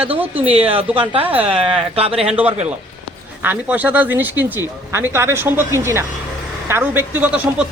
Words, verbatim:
দেবো, তুমি দোকানটা ক্লাবের হ্যান্ড ওভার করে দাও। আমি পয়সা দেওয়া জিনিস কিনছি, আমি ক্লাবের সম্পদ কিনছি না, কারোর ব্যক্তিগত সম্পদ